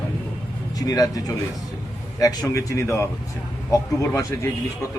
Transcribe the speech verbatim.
চিনি রাজ্যে চলে এসছে, একসঙ্গে চিনি দেওয়া হচ্ছে। অক্টোবর মাসে যে জিনিসপত্র